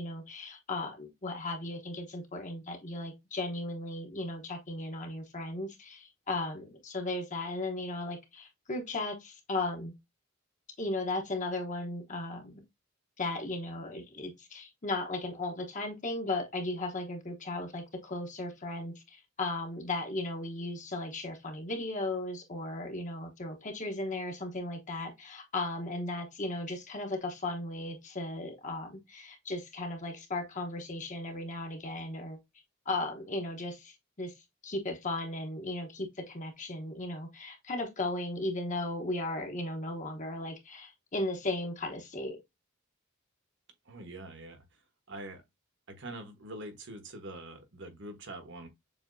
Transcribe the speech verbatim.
you know, uh, what have you. I think it's important that you like genuinely, you know, checking in on your friends. Um, so there's that. And then, you know, like group chats, um, you know, that's another one, um, that, you know, it it's not like an all the time thing, but I do have like a group chat with like the closer friends, um, that, you know, we use to like share funny videos or, you know, throw pictures in there or something like that. Um, and that's, you know, just kind of like a fun way to, um, just kind of like spark conversation every now and again, or, um, you know, just this keep it fun and, you know, keep the connection, you know, kind of going, even though we are, you know, no longer like in the same kind of state. Oh yeah, yeah. I I kind of relate to to the the group chat one.